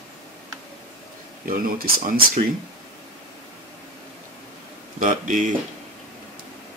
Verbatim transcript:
you'll notice on screen that the